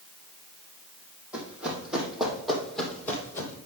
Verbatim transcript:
(no speech)